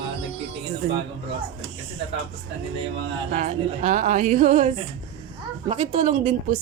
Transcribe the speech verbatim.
Uh, nagtitingin ng bagong prospect kasi natapos na nila yung mga last nila. Ah, ayos. Makitulong din po